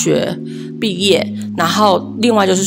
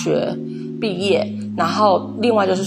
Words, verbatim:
学毕业，然后另外就是